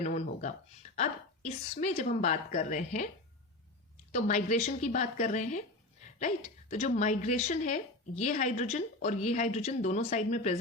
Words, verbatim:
Known होगा। अब इसमें जब हम बात कर रहे हैं तो माइग्रेशन की बात कर रहे हैं, राइट। तो जो माइग्रेशन है, ये हाइड्रोजन और ये हाइड्रोजन दोनों साइड में प्रेजेंट